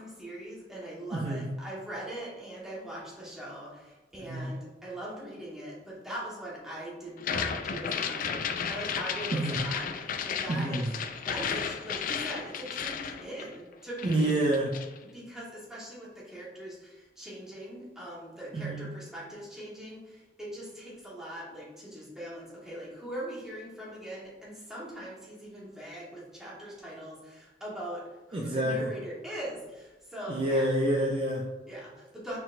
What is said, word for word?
series and I love it. Mhm. I've read it and I've watched the show and Mhm. I loved reading it, but that was when I didn't know he was a man. I was obviously not. But that is Mhm. that is like you said, it's a trip in to reading Yeah. because especially with the characters changing, um, the character Mhm. perspectives changing, it just takes a lot like to just balance, okay, like who are we hearing from again? And sometimes he's even vague with chapters titles about who the Exactly. narrator is. So yeah, Yeah, yeah, yeah. yeah. But the